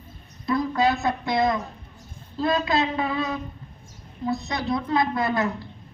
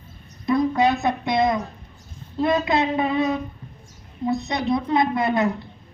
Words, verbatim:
तुम कर सकते हो, यू कैन डू इट। मुझसे झूठ मत बोलो।